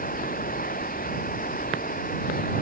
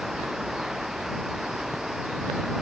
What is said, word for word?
(no speech)